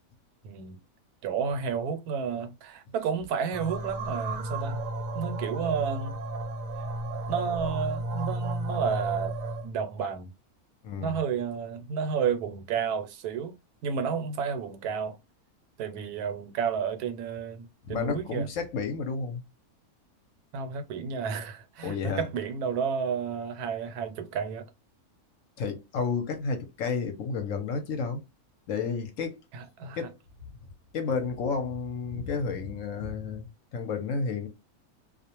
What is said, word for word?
Ừ. Chỗ heo hút ờ, nó cũng không phải heo hút lắm mà sao ta, nó kiểu ờ, nó nó nó là đồng bằng, Ừ. nó hơi ờ, nó hơi vùng cao xíu nhưng mà nó không phải là vùng cao, tại vì ờ, vùng cao là ở trên ờ, trên Mà nó núi cũng kìa. sát biển mà đúng không? Nó không sát biển nha. Ồ vậy Nó cách hả? biển đâu đó hai hai chục cây á. Thì Âu cách hai chục cây thì cũng gần gần đó chứ đâu. Để cái cái cái bên của ông, cái huyện ờ, Thăng Bình đó thì